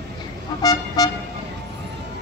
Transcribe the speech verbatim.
(no speech)